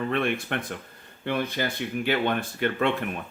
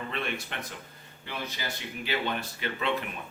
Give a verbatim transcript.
really expensive. The only chance you can get one is to get a broken one.